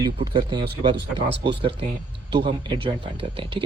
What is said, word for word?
Value put करते हैं, उसके बाद उसका ट्रांसपोज करते हैं, तो हम एडजॉइंट फाइंड करते हैं। ठीक है।